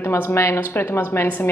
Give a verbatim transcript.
προετοιμασμένος, προετοιμασμένη σε μια